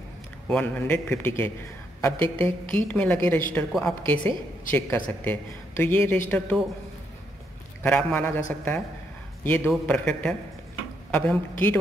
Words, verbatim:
One hundred fifty के। अब देखते हैं किट में लगे रजिस्टर को आप कैसे चेक कर सकते हैं। तो ये रजिस्टर तो ख़राब माना जा सकता है, ये दो परफेक्ट है। अब हम किट